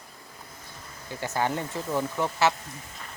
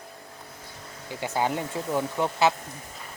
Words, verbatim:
เอกสารเรื่องชุดโอนครบครับ